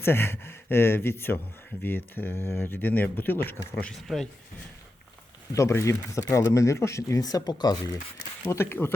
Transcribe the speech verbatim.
Це від цього, від рідини бутилочка, хороший спрей. Добре їм заправили мильний розчин і він все показує. Отак,